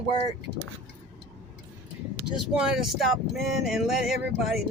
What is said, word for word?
work. Just wanted to stop in and let everybody know.